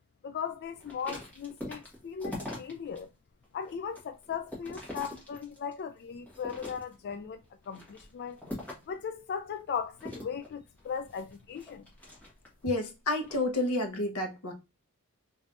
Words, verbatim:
because these small mistakes feel like failure, and even success feels like like a relief rather than a genuine accomplishment, which is such a toxic way to express education. Yes, I totally agree that one.